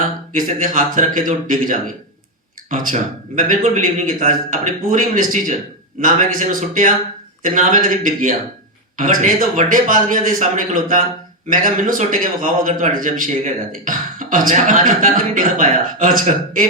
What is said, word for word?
ਕਿਸੇ ਦੇ ਹੱਥ ਰੱਖੇ ਤੇ ਉਹ ਡਿੱਗ ਜਾਵੇ। ਅੱਛਾ, ਮੈਂ ਬਿਲਕੁਲ ਬਿਲੀਵ ਨਹੀਂ ਕੀਤਾ ਆਪਣੀ ਪੂਰੀ ਮਿਨਿਸਟਰੀ 'ਚ, ਨਾ ਮੈਂ ਕਿਸੇ ਨੂੰ ਸੁੱਟਿਆ ਤੇ ਨਾ ਮੈਂ ਕਦੀ ਡਿੱਗਿਆ। ਵੱਡੇ ਤੋਂ ਵੱਡੇ ਪਾਦਰੀਆਂ ਦੇ ਸਾਹਮਣੇ ਖਲੋਤਾ, ਮੈਂ ਕਿਹਾ ਮੈਨੂੰ ਸੁੱਟ ਕੇ ਵਿਖਾਓ ਅਗਰ ਤੁਹਾਡੇ 'ਚ ਅਭਿਸ਼ੇਕ ਹੈਗਾ ਤੇ। ਮੈਂ ਅੱਜ ਤੱਕ ਨਹੀਂ ਡਿੱਗ ਪਾਇਆ। ਅੱਛਾ।